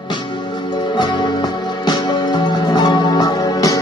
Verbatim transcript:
(no speech)